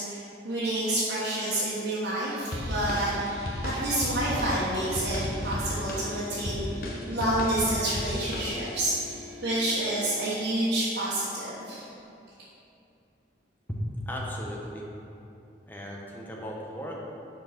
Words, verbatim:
ruining expressions in real life, but uh, this Wi-Fi makes it possible to maintain long-distance relationships, which is a huge positive. Absolutely. And think about work.